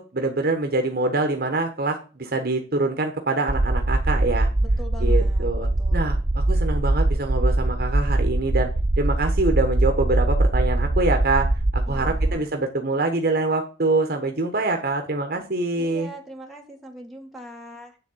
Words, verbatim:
bener-bener menjadi modal di mana kelak bisa diturunkan kepada anak-anak Kakak ya, Betul banget, gitu. betul. Nah, aku senang banget bisa ngobrol sama Kakak hari ini dan terima kasih udah menjawab beberapa pertanyaan aku ya, Kak. Aku harap Iya. kita bisa bertemu lagi di lain waktu. Sampai jumpa ya, Kak. Terima Iya, kasih. terima kasih, sampai jumpa.